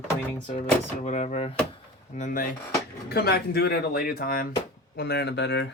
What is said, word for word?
cleaning service or whatever. And then they come back and do it at a later time when they're in a better